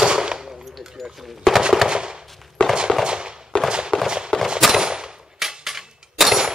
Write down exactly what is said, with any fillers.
Let me get you actually.